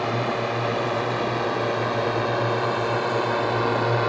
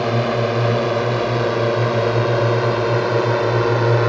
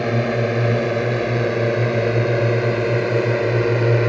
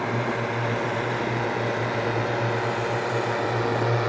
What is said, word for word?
(no speech)